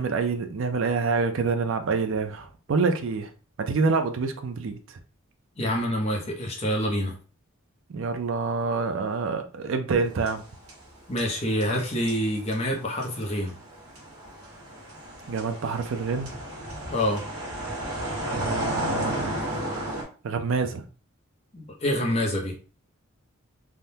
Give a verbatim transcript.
نعمل اي نعمل اي حاجه كده، نلعب اي لعبه. بقول لك ايه، ما تيجي نلعب اتوبيس كومبليت؟ يا عم انا موافق، قشطة، يلا بينا. يلا. آه، ابدا انت يا عم. ماشي، هات لي جماد بحرف الغين. جماد بحرف الغين. اه. غمازه. ايه غمازة دي؟